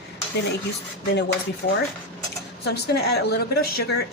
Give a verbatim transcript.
than it used than it was before. So I'm just gonna add a little bit of sugar